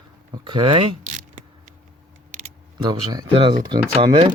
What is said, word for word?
Ok. Dobrze, teraz odkręcamy.